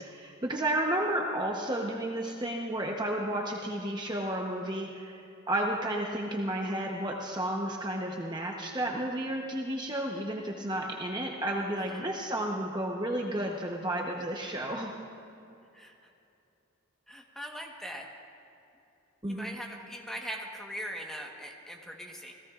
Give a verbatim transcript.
Because I remember also doing this thing where if I would watch a T V show or a movie, I would kinda think in my head what songs kind of match that movie or T V show, even if it's not in it, I would be like, "This song would go really good for the vibe of this show." I like that. You might Mhm. have a you might have a career in, uh, in in producing.